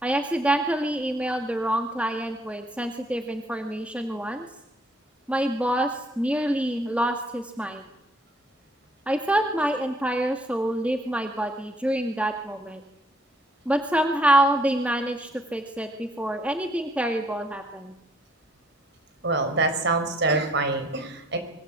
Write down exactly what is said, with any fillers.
I accidentally emailed the wrong client with sensitive information once. My boss nearly lost his mind. I felt my entire soul leave my body during that moment. But somehow they managed to fix it before anything terrible happened. Well, that sounds terrifying. I